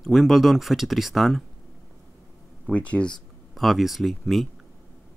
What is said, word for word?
Wimbledon cu F C Tristan, which is obviously me.